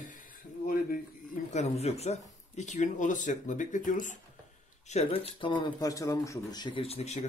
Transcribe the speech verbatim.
öyle bir imkanımız yoksa iki gün oda sıcaklığında bekletiyoruz. Şerbet tamamen parçalanmış olur. Şeker içindeki şeker